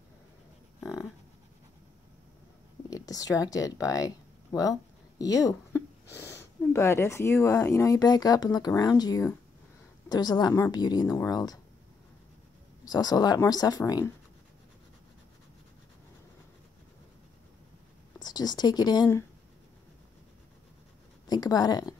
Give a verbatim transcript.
Uh, get distracted by, well, you. But if you, uh, you know, you back up and look around you, there's a lot more beauty in the world. There's also a lot more suffering. So just take it in. Think about it.